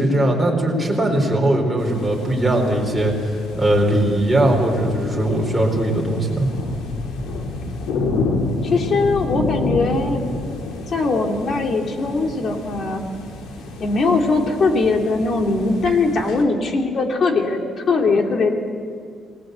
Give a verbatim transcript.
这样，那就是吃饭的时候有没有什么不一样的一些呃礼仪啊，或者就是说我需要注意的东西呢？其实我感觉，在我们那里吃东西的话，也没有说特别的那种礼仪，但是假如你去一个特别特别特别